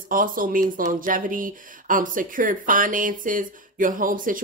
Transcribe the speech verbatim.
also means longevity, um, secured finances, your home situation.